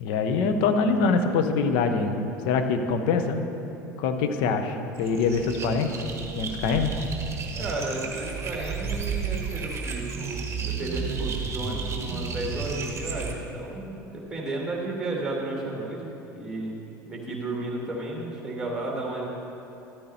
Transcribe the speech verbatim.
E aí eu estou analisando essa possibilidade ainda. Será que compensa? O que, que você acha? Você iria ver seus parentes? quinhentos quilômetros? Cara, quinhentos quilômetros, dependendo de posições, umas dez horas de viagem. Então, dependendo, dá de viajar durante a noite. E meio que dormindo também, chegar lá, dar uma